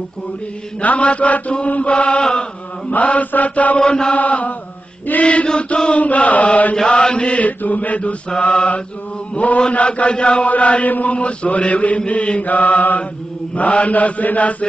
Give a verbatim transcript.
n'amatwi atumva amaso atabona idutunganya ntitume dusaza umuntu akajya ahora ari mu musore w'impingano mwana se na se